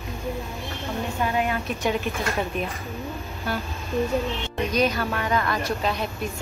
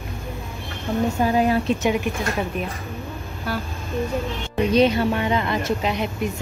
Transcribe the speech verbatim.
हमने सारा यहाँ कीचड़ कीचड़ कर दिया। हाँ, तो ये हमारा आ चुका है पिज़्ज़ा।